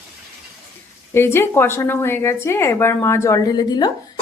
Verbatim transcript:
এই যে কষানো হয়ে গেছে, এবার মা জল ঢেলে দিল।